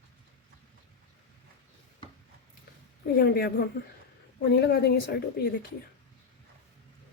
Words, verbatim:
ये यहाँ पे अब हम पानी लगा देंगे साइडों पे। ये देखिए